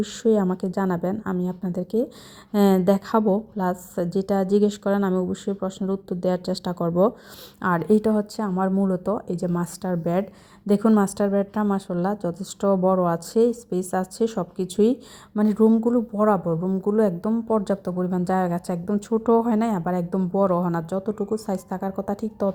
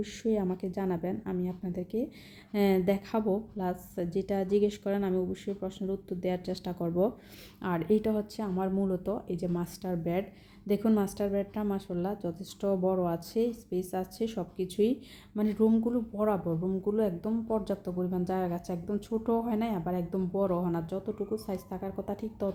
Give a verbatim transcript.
অবশ্যই আমাকে জানাবেন, আমি আপনাদেরকে দেখাবো, প্লাস যেটা জিজ্ঞেস করেন আমি অবশ্যই প্রশ্নের উত্তর দেওয়ার চেষ্টা করব। আর এইটা হচ্ছে আমার মূলত এই যে মাস্টার বেড। দেখুন মাস্টার বেডটা মাশাআল্লাহ যথেষ্ট বড় আছে, স্পেস আছে, সব কিছুই মানে রুমগুলো বরাবর, রুমগুলো একদম পর্যাপ্ত পরিমাণ জায়গা আছে, একদম ছোট হয় না আবার একদম বড় হয় না, যতটুকু সাইজ থাকার কথা ঠিক তত